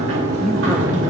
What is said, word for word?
You heard